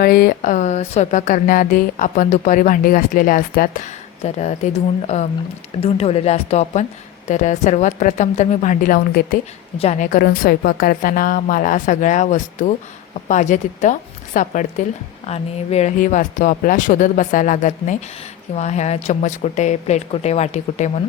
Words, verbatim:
स्वयंपाक करण्याआधी आपण दुपारी भांडी घासलेले असतात, तर ते धुवून धुवून ठेवलेले असतो आपण. तर सर्वात प्रथम तर मी भांडी लावून घेते, जेणेकरून स्वयंपाक करताना मला सगळ्या वस्तू पाहिजे तिथं सापडतील आणि वेळही वाचतो आपला, शोधत बसायला लागत नाही किंवा ह्या चम्मच कुठे, प्लेट कुठे, वाटी कुठे म्हणून.